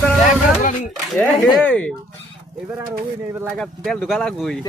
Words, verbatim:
এবার আর হই না, এবার লাগা তেল ঢুকা লাগবই।